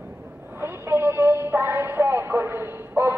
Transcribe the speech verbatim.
Si benedetta nei secoli, o